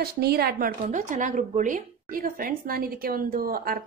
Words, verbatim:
ಅಷ್ಟು ನೀರು ಆಡ್ ಮಾಡ್ಕೊಂಡು ಚೆನ್ನಾಗಿ ರುಬ್ಕೊಳ್ಳಿ. ಈಗ ಫ್ರೆಂಡ್ಸ್ ನಾನು ಇದಕ್ಕೆ ಒಂದು ಅರ್ಧ